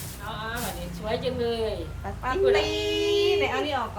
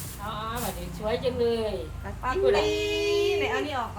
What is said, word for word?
เอาๆแบบนี้สวยจังเลยปลาตีนไหนเอานี่ออก